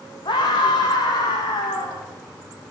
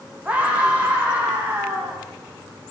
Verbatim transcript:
(no speech)